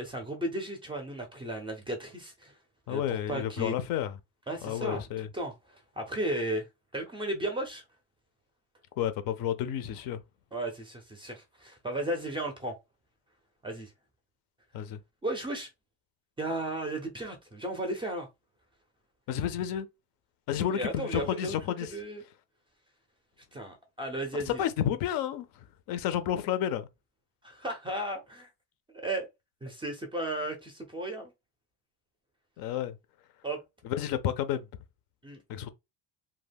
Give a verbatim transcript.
C'est un gros B D G, tu vois. Nous, on a pris la navigatrice Ah euh, pour ouais, pas il a voulu qu'il. l'affaire. Ouais, c'est Ah ouais, ça, tout le c'est. temps. Après, euh, t'as vu comment il est bien moche? Quoi, elle va pas vouloir de lui, c'est sûr. Ouais, c'est sûr, c'est sûr. Bah, vas-y, vas-y, viens, on le prend. Vas-y. Vas-y. Wesh, wesh. Y'a y a des pirates. Viens, on va les faire là. Vas-y, vas-y, vas-y. Vas-y, je m'en Mais occupe. attends, mais J'en y'a prends pas dix, besoin j'en de prends couper dix. le. Putain. Allez, vas-y, Ah, ça va, il vas-y. se débrouille bien, hein. Avec sa jambe enflammée, là. Eh, c'est c'est pas un tuto pour rien. Ah ouais. Hop. Vas-y, je la prends quand même. Hmm. Avec son